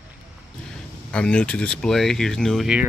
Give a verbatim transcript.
I'm new to display. He's new here.